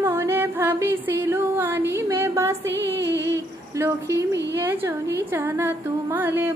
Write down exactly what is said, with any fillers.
মনে ভাবিছিলো আনিমে বাছি লখিমীয়ে জনী জানা তোমালে